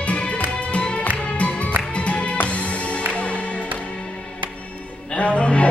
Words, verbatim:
Now,